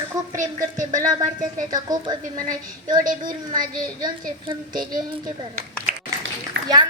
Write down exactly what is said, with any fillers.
खूप प्रेम करते. बलाभारती असल्याचा खूप अभिमान आहे. एवढे बिलमाजे जनते क्षमते जयंती करा. या